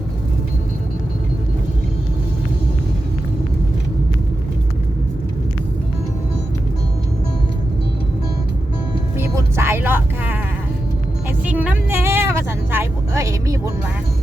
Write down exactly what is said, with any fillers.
มีบุญสายเลาะค่ะให้สิ่งน้ำแน่ว่าสันสายเอ้ยมีบุญวะ